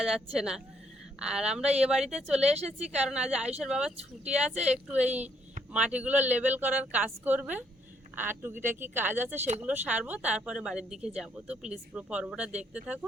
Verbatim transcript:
যাচ্ছে না। আর আমরা এ বাড়িতে চলে এসেছি কারণ আজ আয়ুষের বাবার ছুটি আছে, একটু এই মাটিগুলো লেবেল করার কাজ করবে আর টুকিটাকি কাজ আছে সেগুলো সারবো, তারপরে বাড়ির দিকে যাব। তো প্লিজ পুরো পর্বটা দেখতে থাকুন।